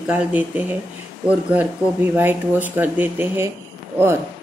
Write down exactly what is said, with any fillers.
निकाल देते हैं और घर को भी वाइट वॉश कर देते हैं और